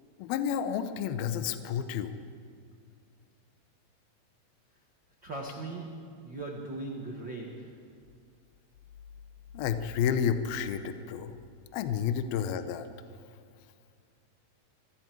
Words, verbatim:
When your own team doesn't support you, Trust me, you are doing great. I really appreciate it, bro. I needed to hear that.